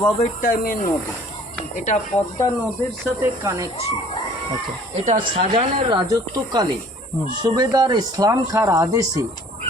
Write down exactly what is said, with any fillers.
Covid টাইমের নদী, এটা পদ্মা নদীর সাথে কানেকশন। এটা শাহজাহানের রাজত্বকালে সুবেদার ইসলাম খাঁর আদেশে